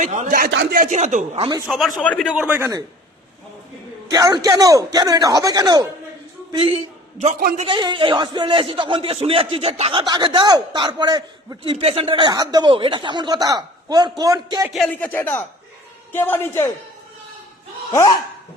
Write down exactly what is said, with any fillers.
জানতে চাইছি না তো, আমি সবার সবার ভিডিও করবো এখানে। কেন কেন কেন এটা হবে কেন? যখন থেকে এই হসপিটালে এসেছি তখন থেকে শুনে যাচ্ছি যে টাকাটা আগে দাও তারপরে পেশেন্টের গায়ে হাত দেবো। এটা কেমন কথা? কোন কোন কে কে লিখেছে এটা? কে বানিয়েছে? হ্যাঁ